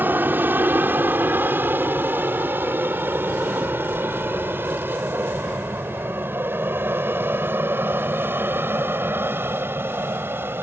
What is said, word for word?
(no speech)